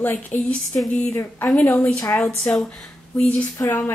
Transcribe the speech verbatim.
Like, it used to be the, I'm an only child, so we just put on my